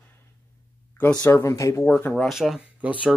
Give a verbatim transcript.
Go serve them paperwork in Russia. Go serve